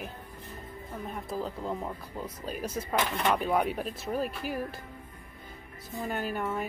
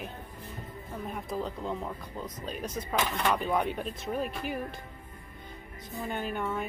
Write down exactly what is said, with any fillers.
I'm gonna have to look a little more closely. This is probably from Hobby Lobby, but it's really cute. It's one ninety-nine.